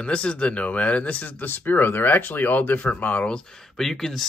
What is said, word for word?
And this is the Nomad, and this is the Spiro. They're actually all different models, but you can